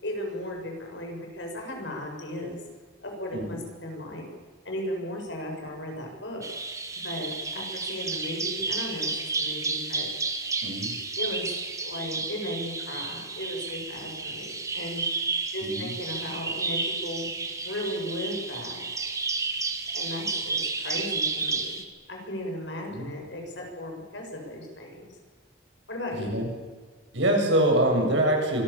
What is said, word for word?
even more differently because I had my ideas of what it must have been like, and even more so after I read that book. But after seeing the movie, and I know it's just a movie, but mm-hmm. it was like, it made me cry. It was so sad for me. And just mm-hmm. thinking about, you know, people really live that. And that's just crazy to me. I can't even imagine it except for because of those things. What about you? Yeah, so um, there are actually